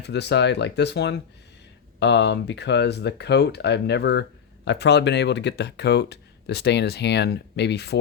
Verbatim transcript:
for the side like this one, um, because the coat, I've never, I've probably been able to get the coat to stay in his hand maybe four